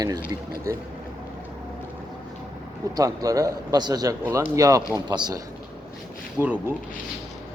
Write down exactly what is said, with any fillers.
Henüz bitmedi. Bu tanklara basacak olan yağ pompası grubu